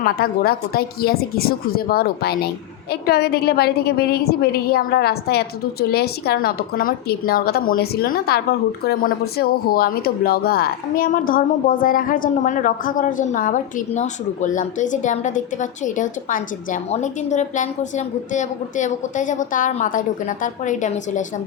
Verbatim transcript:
মাথা গোড়া কোথায় কী আছে কিছু খুঁজে পাওয়ার উপায় নেই। একটু আগে দেখলে বাড়ি থেকে বেরিয়ে গেছি, বেরিয়ে গিয়ে আমরা রাস্তায় এত দূর চলে আসি, কারণ অতক্ষণ আমার ক্লিপ নেওয়ার কথা মনে ছিল না। তারপর হুট করে মনে পড়ছে ও হো আমি তো ব্লগার, আমি আমার ধর্ম বজায় রাখার জন্য মানে রক্ষা করার জন্য আবার ক্লিপ নেওয়া শুরু করলাম। তো এই যে ড্যামটা দেখতে পাচ্ছ এটা হচ্ছে পাঞ্চেত ড্যাম। অনেক দিন ধরে প্ল্যান করছিলাম ঘুরতে যাবো ঘুরতে যাবো কোথায় যাবো তার মাথায় ঢোকে না, তারপর এই ড্যামে চলে আসলাম।